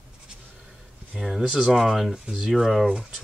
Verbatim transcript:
And this is on zero to